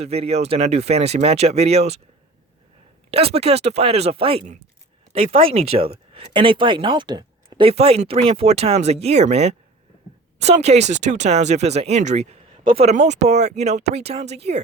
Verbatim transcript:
videos than I do fantasy matchup videos? That's because the fighters are fighting. They fighting each other. And they fighting often. They fighting three and four times a year, man. Some cases two times if it's an injury. But for the most part, you know, three times a year.